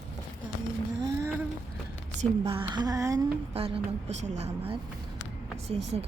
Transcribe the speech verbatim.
tayo ng simbahan para magpasalamat since